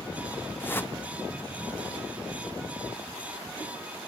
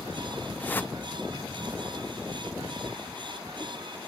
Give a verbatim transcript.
(no speech)